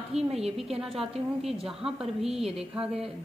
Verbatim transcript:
ही मैं ये भी कहना चाहती हूँ कि जहाँ पर भी ये देखा गया